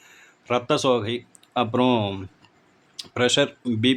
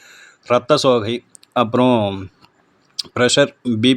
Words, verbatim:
ரத்த சோகை, அப்புறம் ப்ரெஷர், பிபி